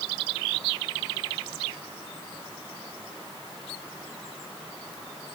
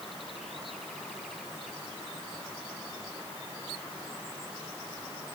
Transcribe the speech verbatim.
(no speech)